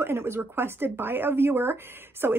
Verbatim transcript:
and it was requested by a viewer. So